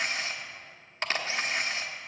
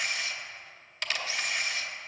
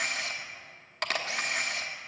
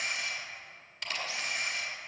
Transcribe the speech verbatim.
(no speech)